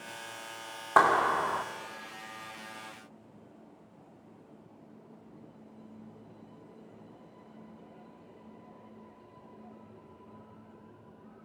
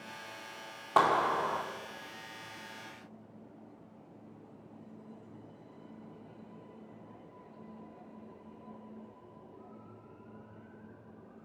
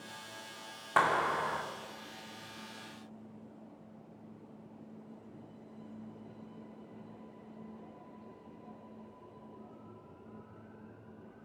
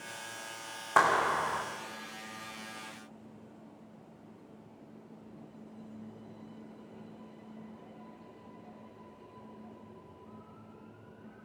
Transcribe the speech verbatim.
(no speech)